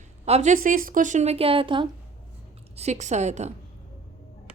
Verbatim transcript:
अब जैसे इस क्वेश्चन में क्या आया था, सिक्स आया था,